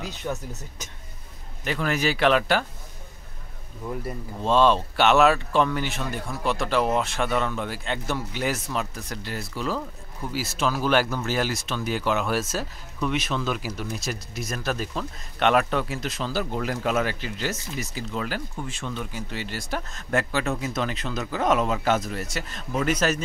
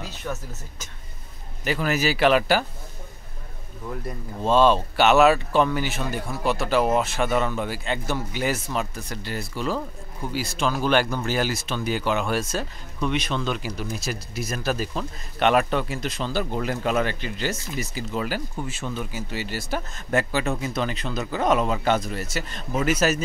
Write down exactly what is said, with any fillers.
বিশ্বাস ছিল সেটটা। দেখুন এই যে এই কালারটা গোল্ডেন, ওয়াও কালার কম্বিনেশন দেখুন কতটা অসাধারণ ভাবে একদম গ্লেজ মারতেছে ড্রেসগুলো। খুবই স্টোনগুলো একদম রিয়েল স্টোন দিয়ে করা হয়েছে, খুবই সুন্দর। কিন্তু নিচের ডিজাইনটা দেখুন, কালারটাও কিন্তু সুন্দর, গোল্ডেন কালার একটি ড্রেস, বিস্কিট গোল্ডেন, খুবই সুন্দর কিন্তু এই ড্রেসটা। ব্যাক পার্টেও কিন্তু অনেক সুন্দর করে অল ওভার কাজ রয়েছে। Body size